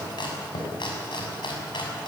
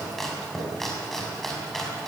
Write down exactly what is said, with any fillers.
(no speech)